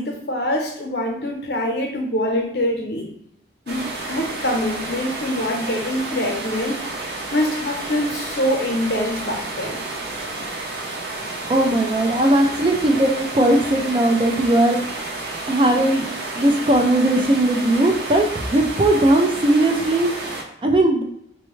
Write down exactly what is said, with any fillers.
the first one to try it voluntarily. That commitment to not getting pregnant must have felt so intense back then. Oh my god, I'm actually feeling quite sick now that you are having this conversation with you. But hippo seriously? I mean,